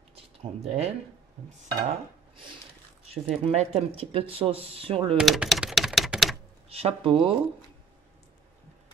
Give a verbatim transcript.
Petite rondelle, comme ça. Je vais remettre un petit peu de sauce sur le chapeau.